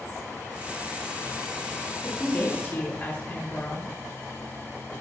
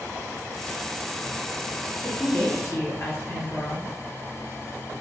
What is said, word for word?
Is he gay? he asked Pandora.